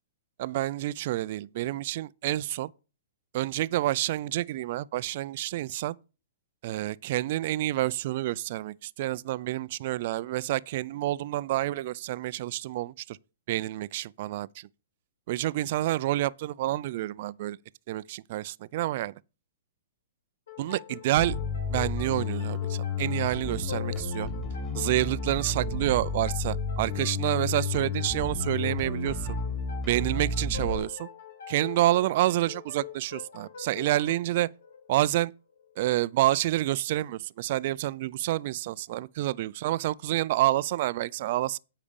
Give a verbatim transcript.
Ya bence hiç öyle değil. Benim için en son öncelikle başlangıca gireyim ha. Başlangıçta insan eee, kendinin en iyi versiyonu göstermek istiyor. En azından benim için öyle abi. Mesela kendim olduğumdan daha iyi bile göstermeye çalıştığım olmuştur. Beğenilmek için falan abi çünkü. Böyle çok insan zaten rol yaptığını falan da görüyorum abi böyle etkilemek için karşısındakini ama yani. Bunda ideal benliği oynuyor abi insan. En iyi halini göstermek istiyor. Zayıflıklarını saklıyor varsa. Arkadaşına mesela söylediğin şeyi ona söyleyemeyebiliyorsun. Beğenilmek için çabalıyorsun. Kendi doğallığından az ya da çok uzaklaşıyorsun abi. Sen ilerleyince de bazen e, bazı şeyleri gösteremiyorsun. Mesela diyelim sen duygusal bir insansın abi. Kız da duygusal ama sen o kızın yanında ağlasan abi. Belki sen ağlas